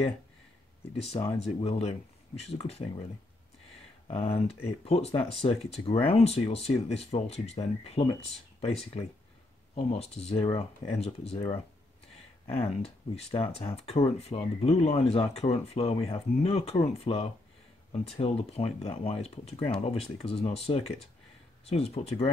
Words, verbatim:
it decides it will do, which is a good thing really. And it puts that circuit to ground, so you'll see that this voltage then plummets basically almost to zero. It ends up at zero, and we start to have current flow, and the blue line is our current flow, and we have no current flow until the point that that wire is put to ground, obviously because there's no circuit. As soon as it's put to ground,